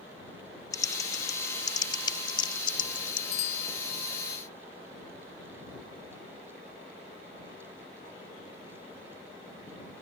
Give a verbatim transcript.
(no speech)